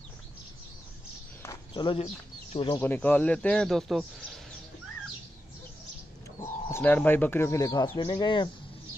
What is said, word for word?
चलो जी चूज़ों को निकाल लेते हैं दोस्तों। हसनैन भाई बकरियों के लिए घास लेने गए हैं।